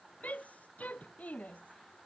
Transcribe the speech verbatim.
Mister Penis.